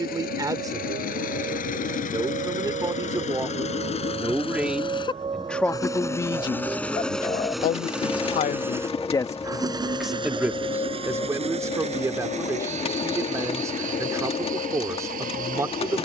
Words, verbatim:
completely absent. No permanent bodies of water, no rain, and tropical regions almost entirely desert lakes and rivers, as well as from the evaporation of heated lands and tropical forests of much of the